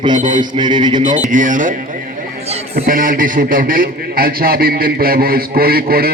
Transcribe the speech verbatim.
പ്ലേബോയ്സ് നേടിയിരിക്കുന്നു. Penalty ഷൂട്ടൌട്ടിൽ Alshab Indian പ്ലേബോയ്സ് Kozhikode